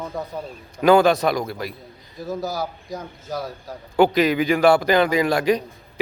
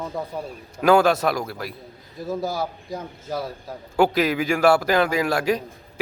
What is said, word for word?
ਨੌ ਦਸ ਸਾਲ ਹੋ ਗਏ ਬਾਈ, ਜਦੋਂ ਦਾ ਆਪ ਧਿਆਨ ਜ਼ਿਆਦਾ ਦਿੱਤਾ ਓਕੇ ਵੀ ਜਦੋਂ ਆਪ ਧਿਆਨ ਦੇਣ ਲੱਗੇ